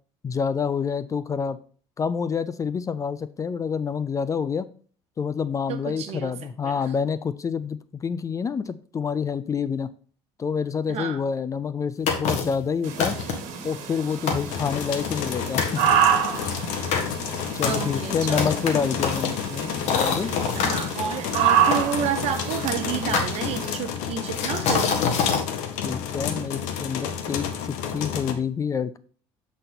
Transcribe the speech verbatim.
ज़्यादा हो जाए तो खराब, कम हो जाए तो फिर भी संभाल सकते हैं, बट अगर नमक ज़्यादा हो गया तो मतलब तो मामला ही कुछ नहीं हो खराब। सकता। हाँ, मैंने खुद से जब कुकिंग की है ना, मतलब तुम्हारी हेल्प लिए बिना, तो मेरे साथ ऐसा ही हाँ। हुआ है, नमक मेरे से थोड़ा ज़्यादा ही होता है, और फिर वो तो भाई खाने लायक ही नहीं रहता। चल ठीक ओके है, नमक तो डाल चलो। दिया मैंने इसमें आगे। हाँ, और और थोड़ा सा आपको हल्दी डालना है, एक चुटकी जितना हल्दी। ठीक है, मैं इसके अंदर एक चुटकी हल्दी भी ऐड